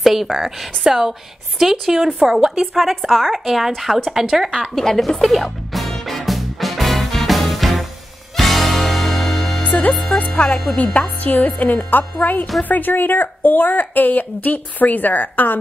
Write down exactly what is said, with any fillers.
saver. So stay tuned for what these products are and how to enter at the end of this video. So this first product would be best used in an upright refrigerator or a deep freezer. Um,